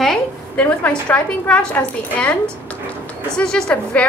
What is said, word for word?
Okay, then with my striping brush as the end, this is just a very